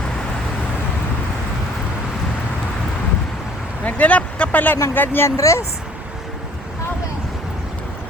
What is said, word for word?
Nagdala ka pala ng ganyan dress?